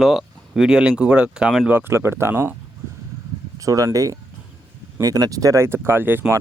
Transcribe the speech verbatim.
లో video link కూడా comment బాక్స్లో పెడతాను, చూడండి. మీకు నచ్చితే రైతుకు కాల్ చేసి